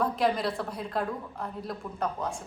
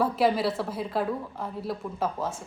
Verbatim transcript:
भाग कॅमेराचा बाहेर काढू आणि लपून टाकू असं